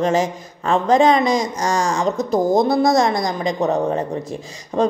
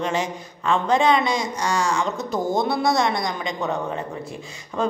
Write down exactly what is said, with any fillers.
അവരാണ് അവർക്ക് തോന്നുന്നതാണ് നമ്മുടെ കുറവുകളെക്കുറിച്ച്. അപ്പോൾ